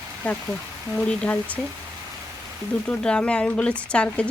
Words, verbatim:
দেখো মুড়ি ঢালছে দুটো ড্রামে, আমি বলেছি চার কেজি